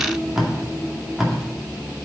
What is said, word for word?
(no speech)